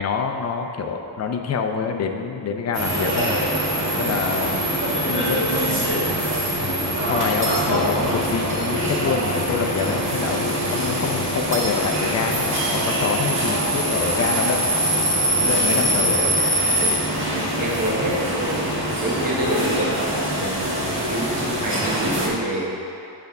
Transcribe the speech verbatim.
nó nó kiểu nó đi theo đến đến ga làm việc thôi, nên là sau này nó có một gì chết luôn của cô lập nhà này là không không quay được lại ga, có chó hay gì ở ga nó đâu, đợi mấy năm rồi.